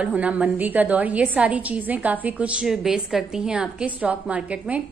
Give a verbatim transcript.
होना, मंदी का दौर, ये सारी चीजें काफी कुछ बेस करती हैं आपके स्टॉक मार्केट में।